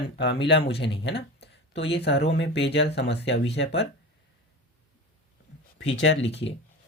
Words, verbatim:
आ, मिला मुझे नहीं, है ना। तो ये शहरों में पेयजल समस्या विषय पर फीचर लिखिए।